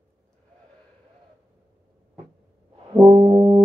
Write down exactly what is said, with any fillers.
Oh.